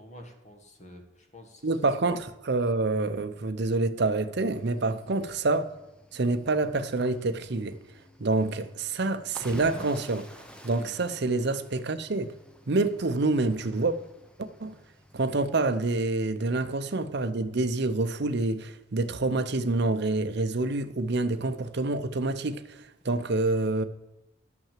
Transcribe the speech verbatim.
Moi, je pense, euh, je pense que Non, c'est par ça. contre, euh, désolé de t'arrêter, mais par contre, ça, ce n'est pas la personnalité privée. Donc, ça, c'est l'inconscient. Donc, ça, c'est les aspects cachés. Même pour nous-mêmes, tu le vois, quand on parle des, de l'inconscient, on parle des désirs refoulés, des traumatismes non ré- résolus ou bien des comportements automatiques. Donc, euh,